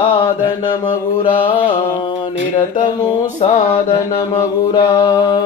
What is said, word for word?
సాధనమగురా నిరతము సాధనమగురా